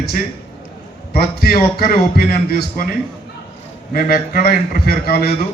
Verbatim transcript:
ప్రతి ఒక్కరి ఒపీనియన్ తీసుకొని మేము ఎక్కడ ఇంటర్ఫియర్ కాలేదు.